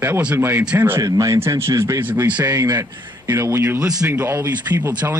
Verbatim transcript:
That wasn't my intention. Right. My intention is basically saying that, you know, when you're listening to all these people telling